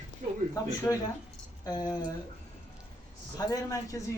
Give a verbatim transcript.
Tabii şöyle, e, haber merkezi